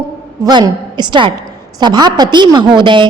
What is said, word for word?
One start. सभापति महोदय,